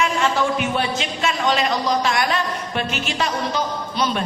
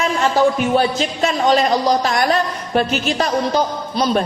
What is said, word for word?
atau diwajibkan oleh Allah Ta'ala bagi kita untuk membahagiakan